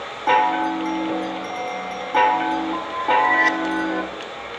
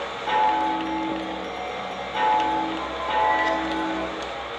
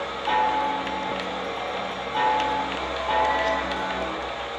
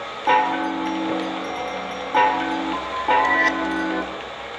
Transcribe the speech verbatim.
(no speech)